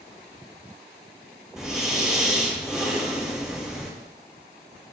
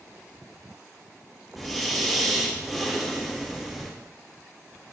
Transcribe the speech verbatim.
(no speech)